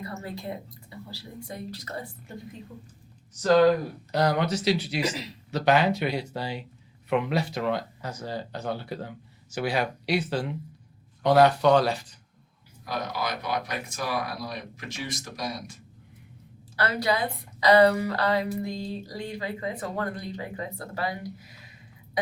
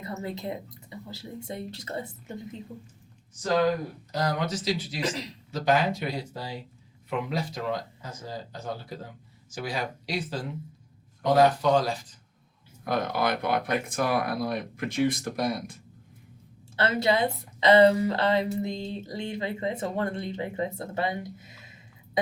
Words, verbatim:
I can't make it, unfortunately. So you just got us lovely people. So um, I'll just introduce the band who are here today from left to right as uh, as I look at them. So we have Ethan on our far left. Uh, I, I play guitar and I produce the band. I'm Jazz. Um, I'm the lead vocalist, or one of the lead vocalists of the band.